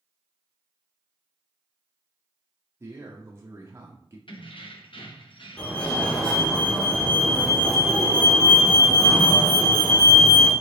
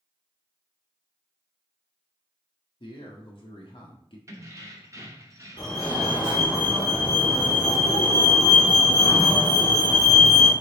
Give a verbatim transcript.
the air, though very hot, keep